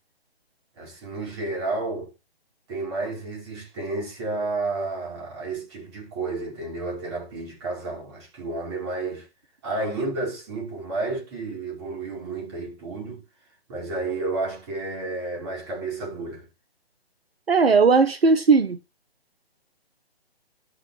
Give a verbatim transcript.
Assim, no geral, tem mais resistência a a esse tipo de coisa, entendeu? A terapia de casal. Acho que o homem é mais, ainda assim, por mais que evoluiu muito aí tudo, mas aí eu acho que é mais cabeça dura. É, eu acho que assim,